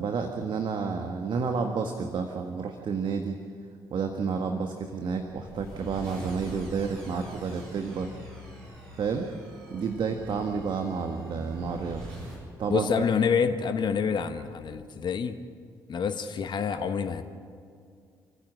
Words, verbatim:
بدأت إن أنا إن أنا ألعب باسكت بقى، فرحت النادي وبدأت إن أنا ألعب باسكت هناك وأحتك بقى مع زمايلي ودايرة معارفي بدأت تكبر، فاهم؟ دي بداية تعاملي بقى مع ال- مع الرياضة بص، قبل طبعا. ما نبعد قبل ما نبعد عن عن الابتدائي، انا بس في حاجه عمري ما